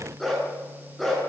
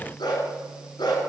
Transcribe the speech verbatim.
(no speech)